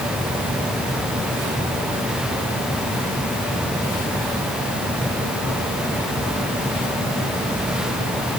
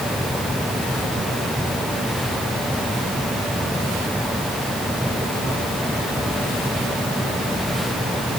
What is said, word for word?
(no speech)